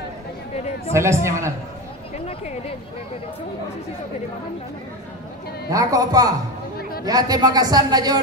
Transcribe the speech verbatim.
Salesnya mana? Nah, kok apa? Ya terima kasih Najwa.